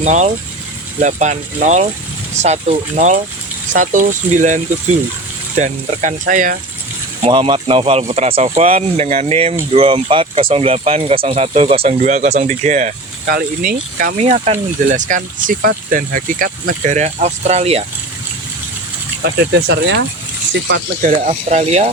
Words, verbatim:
nol delapan nol satu nol satu sembilan tujuh dan rekan saya Muhammad Naufal Putra Sofwan dengan NIM dua empat nol delapan nol satu nol dua nol tiga. Kali ini kami akan menjelaskan sifat dan hakikat negara Australia. Pada dasarnya sifat negara Australia